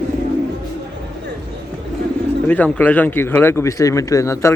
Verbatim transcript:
Witam koleżanki i kolegów, jesteśmy tutaj na targu.